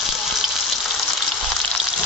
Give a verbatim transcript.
(no speech)